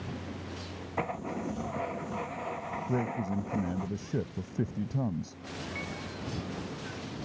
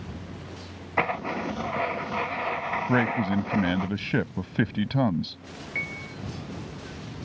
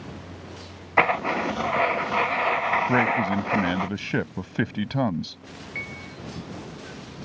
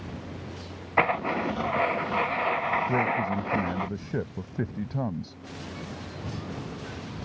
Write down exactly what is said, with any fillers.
Drake was in command of a ship of fifty tons.